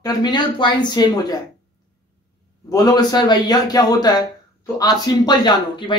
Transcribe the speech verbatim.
Terminal point same हो जाए। बोलोगे सर भाई यह क्या होता है, तो आप सिंपल जानो कि भाई